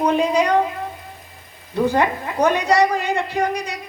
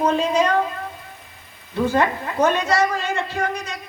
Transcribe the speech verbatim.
को ले गया हो, दूसरा को ले जाए वो ये रखे होंगे, देख